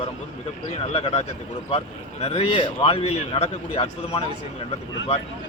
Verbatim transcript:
வரும்போது மிகப்பெரிய நல்ல கடாட்சத்தை கொடுப்பார். நிறைய வாழ்வியலில் நடக்கக்கூடிய அற்புதமான விஷயங்கள் நடத்தி கொடுப்பார்.